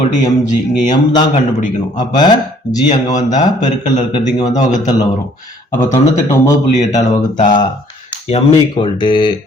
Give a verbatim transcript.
mg இங்க m தான் கண்டுபிடிக்கணும். அப்ப g அங்க வந்தா பெருக்கல்ல இருக்கிறது இங்க வந்தா வகுத்தல்ல வரும். அப்ப தொண்ணூத்தி எட்டு ஒன்பது புள்ளி எட்டு ஆல வகுத்தா m equal to